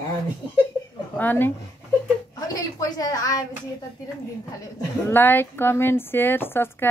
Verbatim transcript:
अनि अलिअलि पैसा आएपछि यतातिर नि दिन थाल्यो। Like comment share subscribe